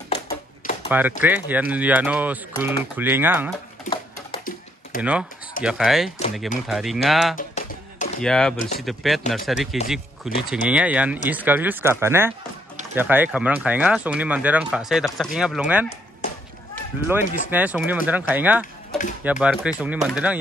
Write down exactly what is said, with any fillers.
parque yan yano school kulinga you know ya kai nagemung tharinga ya belsi depet nursery kg kuli chinginga yan is karils ka kana ya kai khamrang khainga songni manderang kha sai dakchakinga blongen loin gisnai songni manderang khainga ya barkri songni manderang